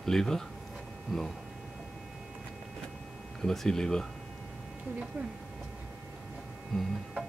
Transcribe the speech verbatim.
Liver? No. Cannot see liver. Liver. Mm.